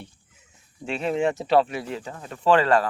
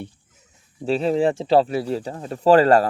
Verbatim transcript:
দেখে বোঝা যাচ্ছে টপ লেডি, এটা এটা পরে লাগানো।